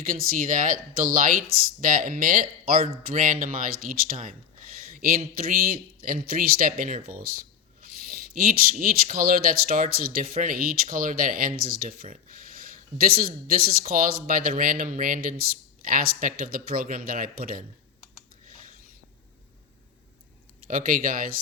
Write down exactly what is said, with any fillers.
You can see that the lights that emit are randomized each time in three in three step intervals. Each each color that starts is different, each color that ends is different. This is this is caused by the random random aspect of the program that I put in. Okay guys,